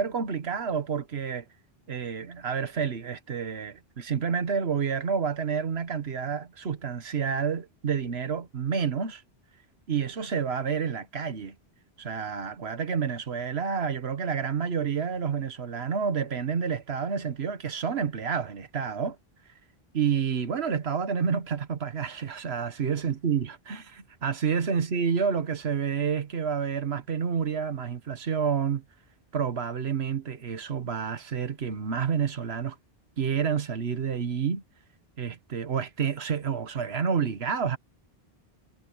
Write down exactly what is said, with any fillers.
complicado porque, eh, a ver, Feli, este, simplemente el gobierno va a tener una cantidad sustancial de dinero menos y eso se va a ver en la calle. O sea, acuérdate que en Venezuela yo creo que la gran mayoría de los venezolanos dependen del Estado en el sentido de que son empleados del Estado y bueno, el Estado va a tener menos plata para pagarle, o sea, así de sencillo. Así de sencillo, lo que se ve es que va a haber más penuria, más inflación. Probablemente eso va a hacer que más venezolanos quieran salir de allí, este, o, esté, o se, o se vean obligados